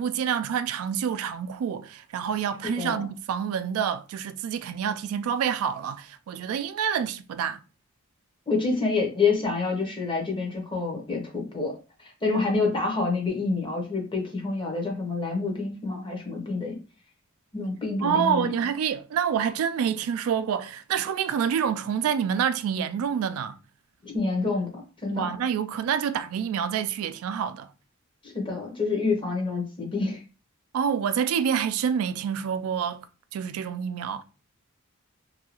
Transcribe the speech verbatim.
不尽量穿长袖长裤，然后要喷上那个防蚊的，就是自己肯定要提前装备好了。我觉得应该问题不大。我之前也也想要，就是来这边之后也徒步，但是我还没有打好那个疫苗，就是被蜱虫咬的叫什么莱姆病是吗？还是什么病的那种病毒的疫哦，苗。你们还可以，那我还真没听说过，那说明可能这种虫在你们那儿挺严重的呢。挺严重的，真哇，的。那有可，那就打个疫苗再去也挺好的。是的，就是预防那种疾病。哦，我在这边还真没听说过，就是这种疫苗。